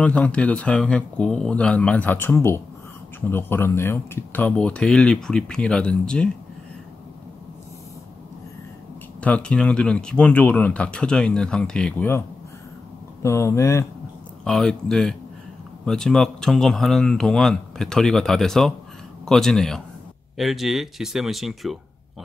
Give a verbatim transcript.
이런 상태에도 사용했고, 오늘 한 만 사천 보 정도 걸었네요. 기타 뭐 데일리 브리핑이라든지 기타 기능들은 기본적으로는 다 켜져 있는 상태이고요. 그 다음에 아 네, 마지막 점검하는 동안 배터리가 다 돼서 꺼지네요. 엘지 지 세븐 신큐